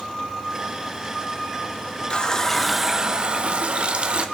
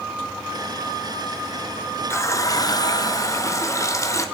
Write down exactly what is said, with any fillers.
(no speech)